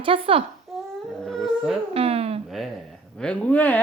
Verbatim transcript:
다쳤어? 알고 있어요? 응. 왜? 왜 궁금해?